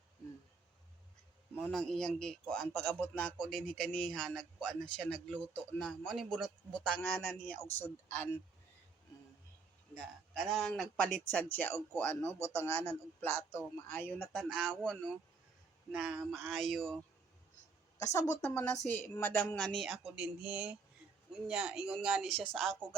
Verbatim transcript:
Hmm. Mao nang iyang gikuan pag-abot nako dinhi kaniha nagkuan na siya nagluto na. Mao ni bunot butanganan niya og sud-an. Hmm. Nga kanang nagpalit sad siya og kuan no, butanganan og plato. Maayo na tan-awon no na maayo. Kasabot naman na si madam nga ni ako dinhi. Unya ingon nga ni siya sa ako